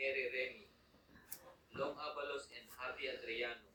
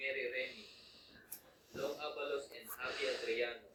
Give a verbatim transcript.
Mary Remy, Long Abalos and Javi Adriano.